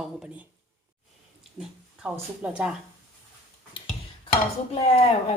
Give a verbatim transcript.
เอาไปนี่นี่ข้าวซุปแล้วจ้าข้าวซุปแล้ว